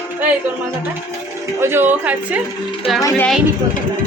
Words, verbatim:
এই তোর মাথাটা ওই যে ও খাচ্ছে তো এখন যাইনি কোথায়